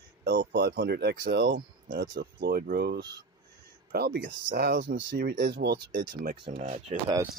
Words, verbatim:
L five hundred X L. That's a Floyd Rose. Probably a thousand series as well. It's, it's a mix and match. It has